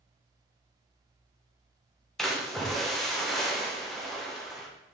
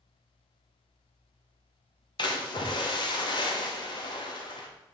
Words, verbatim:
(no speech)